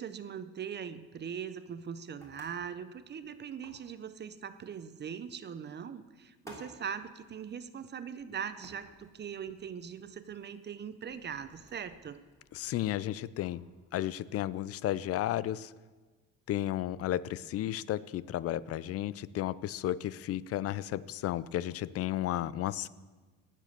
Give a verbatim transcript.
de manter a empresa com funcionário, porque independente de você estar presente ou não, você sabe que tem responsabilidade, já que do que eu entendi, você também tem empregado, certo? Sim, a gente tem. A gente tem alguns estagiários, tem um eletricista que trabalha pra gente, tem uma pessoa que fica na recepção, porque a gente tem uma, uma